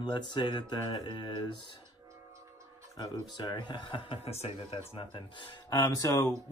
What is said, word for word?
Let's say that that is, oh, oops, sorry. Say that that's nothing. Um, so